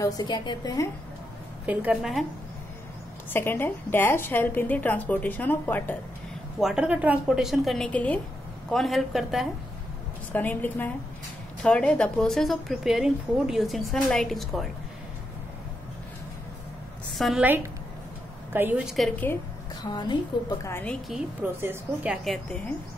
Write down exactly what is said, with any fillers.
उसे क्या कहते हैं, फिल करना है। सेकंड है dash help in the transportation of water. Water का ट्रांसपोर्टेशन करने के लिए कौन हेल्प करता है, उसका नेम लिखना है। थर्ड है the process of preparing food using sunlight is called. Sunlight का यूज करके खाने को पकाने की प्रोसेस को क्या कहते हैं,